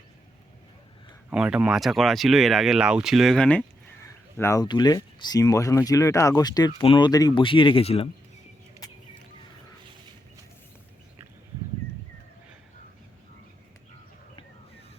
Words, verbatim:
আমার একটা মাচা করা ছিল, এর আগে লাউ ছিল, এখানে লাউ তুলে সিম বসানো ছিল। এটা আগস্টের পনেরো তারিখ বসিয়ে রেখেছিলাম।